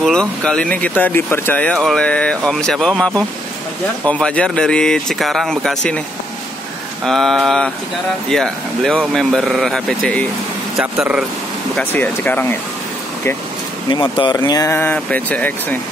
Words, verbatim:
Kali ini kita dipercaya oleh Om siapa Om? Maaf Om? Fajar. Om Fajar dari Cikarang, Bekasi nih. Uh, Cikarang. Iya, beliau member H P C I chapter Bekasi ya, Cikarang ya. Oke. Ini motornya P C X nih.